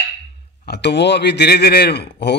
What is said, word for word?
तो वो अभी धीरे धीरे हो